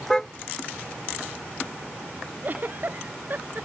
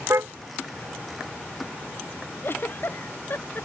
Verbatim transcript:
(no speech)